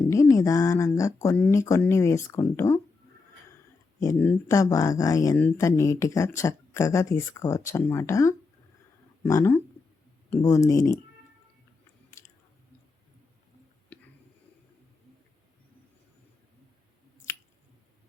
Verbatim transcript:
నిదానంగా కొన్ని కొన్ని వేసుకుంటూ ఎంత బాగా ఎంత నీట్గా చక్కగా తీసుకోవచ్చు అన్నమాట మనం బూందీని.